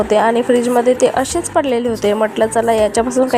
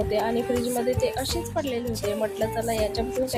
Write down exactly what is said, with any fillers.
होते आणि फ्रीजमध्ये ते असेच पडलेले होते. म्हटलं चला याच्यापासून